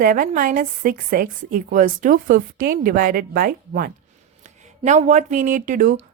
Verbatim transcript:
seven minus six x equals to fifteen divided by one. Now what we need to do?